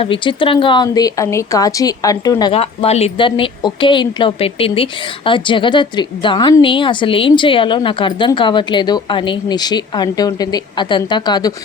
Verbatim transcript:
విచిత్రంగా ఉంది అని కాచి అంటుండగా వాళ్ళిద్దరిని ఒకే ఇంట్లో పెట్టింది ఆ జగదత్రి. దాన్ని అసలు ఏం చేయాలో నాకు అర్థం కావట్లేదు అని నిషి అంటూ ఉంటుంది. అదంతా కాదు,